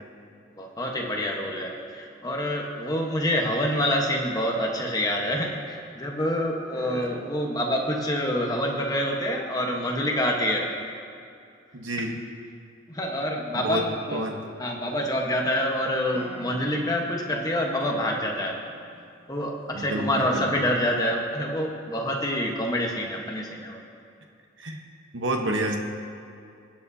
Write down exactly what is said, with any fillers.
बहुत ही बढ़िया रोल है। और वो मुझे हवन वाला सीन बहुत अच्छे से याद है। जब अ, वो बाबा कुछ हवन कर रहे होते हैं और मंजुलिका आती है। जी। और बाबा बहुत वो बहुत हाँ, बाबा चौंक जाता है और मंजुलिका कुछ करती है और बाबा भाग जाता है। वो अक्षय कुमार और सभी डर जाते हैं। वो बहुत ही कॉमेडी सीन है, फनी सीन है वो। बहुत बढ़िया।